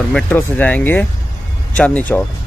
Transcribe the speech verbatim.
और मेट्रो से जाएंगे चांदनी चौक।